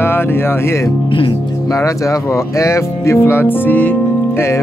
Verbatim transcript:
They are here. My right hand for F, B flat, C, F.